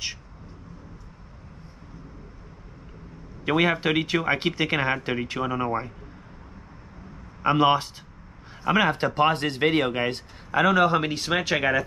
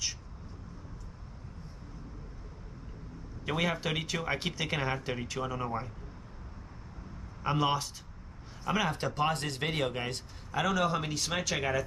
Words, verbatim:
Do we have thirty-two? I keep thinking I had thirty-two. I don't know why. I'm lost. I'm gonna have to pause this video, guys. I don't know how many Smash I got.